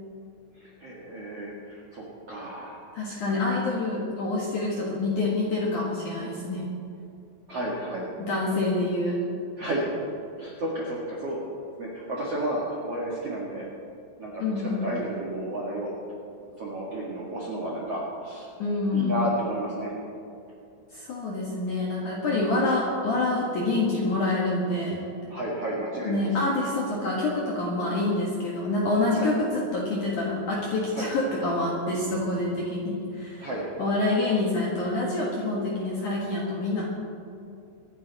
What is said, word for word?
確かにアイドルを推してる人と似て似てるかもしれないですね。男性で言う。うんうん。その時に残すのがなんかういいなってん。思いますね。そうですね。なんかやっぱり笑笑うって元気もらえるんで、ね、アーティストとか曲とかもまあいいんですけど、なんか同じ曲ずっと聴いてたら飽きてきちゃうとかもあって、しと個人的に。お笑い芸人さんやとラジオ基本的に最近やとみんな